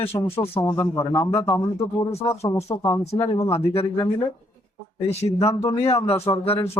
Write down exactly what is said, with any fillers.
সমস্যার সমাধান করেন। আমরা তামিলনাড়ু পৌরসভার সমস্ত কাউন্সিলর এবং আধিকারিকরা মিলে এই সিদ্ধান্ত নিয়ে আমরা সরকারের